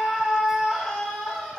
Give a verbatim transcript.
(no speech)